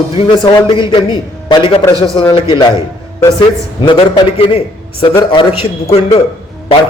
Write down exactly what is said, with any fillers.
उद्विग्न सवाल देखील त्यांनी पालिका प्रशासनाला केला आहे। तसेच नगरपालिकेने सदर आरक्षित भूखंड